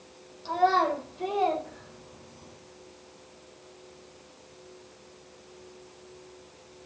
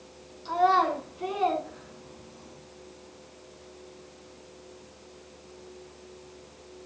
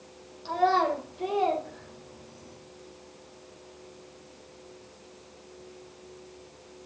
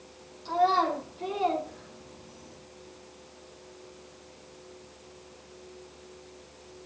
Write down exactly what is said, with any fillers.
A lot of fish.